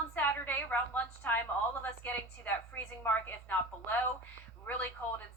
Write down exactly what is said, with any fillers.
On Saturday around lunchtime, all of us getting to that freezing mark, if not below. Really cold and